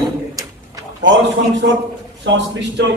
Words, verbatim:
और সংসদ সংশ্লিষ্ট